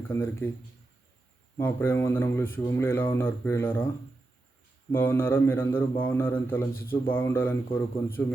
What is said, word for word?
అందరికీ మా ప్రేమ వందనములు శుభములు. ఎలా ఉన్నారు ప్రియులారా? బాగున్నారా? మీరందరూ బాగున్నారని తలంచు బాగుండాలని కోరుకొంచు